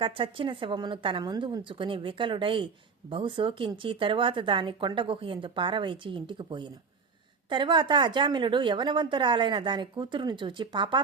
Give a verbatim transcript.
చచ్చిన శవమును తన ముందు ఉంచుకుని వికలుడై బహుశోకించి తరువాత దాని కొండగుహ యందు పారవైచి ఇంటికి పోయెను. తరువాత అజామిలుడు యవనవంతురాలైన దాని కూతురును చూచి పాపా